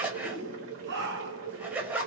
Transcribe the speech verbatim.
(no speech)